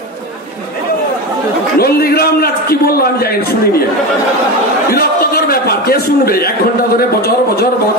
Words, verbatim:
নন্দীগ্রাম রাজ কি বললো আমি জানি শুনিনি, বিরক্তকর ব্যাপার, কে শুনবে? এক ঘন্টা ধরে বছর বছর